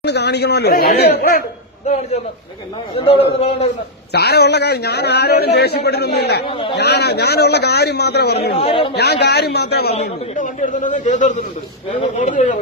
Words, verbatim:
സാരമുള്ള കാര്യം ഞാൻ ആരോടും ദേഷ്യപ്പെടുന്നൊന്നുമില്ല. ഞാൻ ഞാനുള്ള കാര്യം മാത്രമേ പറഞ്ഞുള്ളൂ. ഞാൻ കാര്യം മാത്രമേ പറഞ്ഞുള്ളൂ.